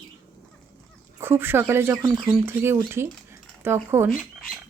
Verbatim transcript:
খুব সকালে যখন ঘুম থেকে উঠি তখন